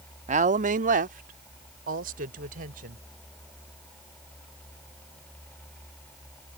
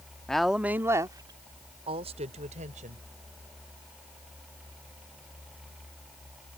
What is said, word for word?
Alamein left. All stood to attention.